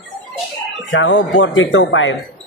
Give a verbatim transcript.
然后播 TikTok ไป